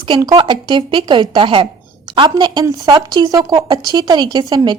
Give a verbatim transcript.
Skin को active भी करता है। आपने इन सब चीज़ों को अच्छी तरीके से मिक्स